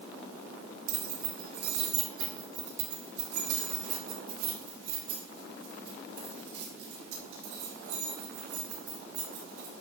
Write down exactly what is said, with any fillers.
(no speech)